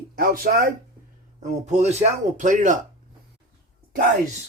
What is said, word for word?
outside, and we'll pull this out and we'll plate it up. Guys,